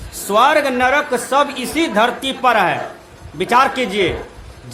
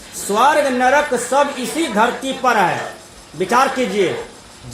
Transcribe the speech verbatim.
स्वर्ग नरक सब इसी धरती पर है। विचार कीजिए।